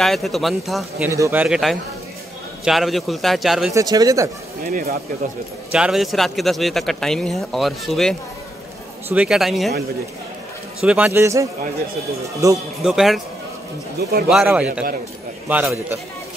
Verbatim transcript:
आए थे तो बंद था, यानी दोपहर के टाइम। चार बजे खुलता है, चार बजे से छः बजे तक? नहीं नहीं, रात के दस बजे तक। चार बजे से रात के दस बजे तक का टाइमिंग है। और सुबह सुबह क्या टाइमिंग है? पाँच बजे। सुबह पाँच बजे से पाँच बजे से दो दोपहर दोपहर बारह बजे तक बारह बजे तक